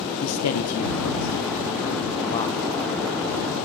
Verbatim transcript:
Be steady to your feet. Wow.